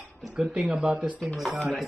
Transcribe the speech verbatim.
The good thing about this thing, my God,